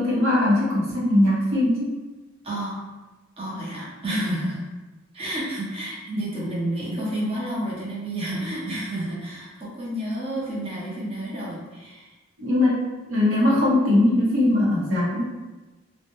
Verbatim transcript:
Điện thoại vào chứ có xem mình nhạc phim chứ. Ờ, ờ, vậy hả? Như tụi mình nghỉ coi phim quá lâu rồi cho nên bây giờ không có nhớ phim nào với phim nào hết rồi. Nhưng mà, ừ, nếu mà không tính những cái phim mà ở rạp ấy